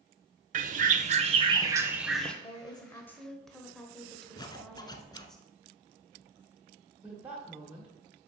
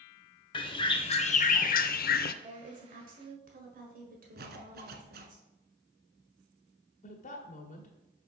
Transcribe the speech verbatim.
Or is absolute telepathy between God and us?